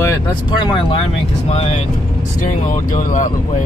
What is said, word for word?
But that's part of my alignment because my steering wheel would go that way.